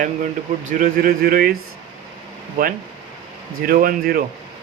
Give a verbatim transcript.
I am going to put zero zero zero is one, zero one zero